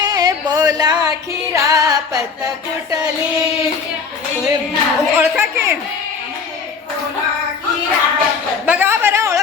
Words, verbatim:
बोला खिरापत कुठली ओळखा की बघा बरं.